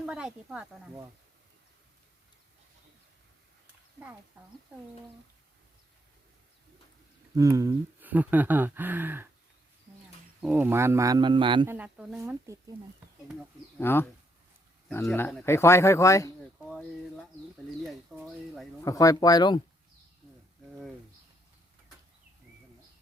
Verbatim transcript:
บ่ได้ที่พ่อตัวนั้นได้สองตัวอืมโอ้มันมันมันมันขนาดตัวหนึ่งมันติดอยู่นะเนาะนั่นละค่อยค่อยค่อยค่อยค่อยละลงไปเรื่อยๆค่อยไหลลงค่อยค่อยปล่อยลง